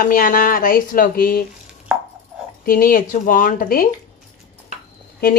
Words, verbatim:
షామియానా రైస్లోకి తినేయచ్చు, బాగుంటుంది.